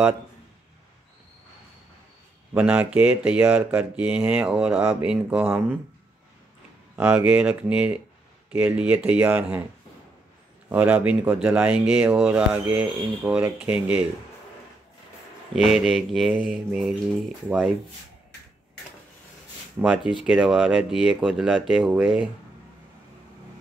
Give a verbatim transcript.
बना के तैयार कर दिए हैं और अब इनको हम आगे रखने के लिए तैयार हैं और अब इनको जलाएंगे और आगे इनको रखेंगे। ये देखिए मेरी वाइफ माचिस के द्वारा दिए को जलाते हुए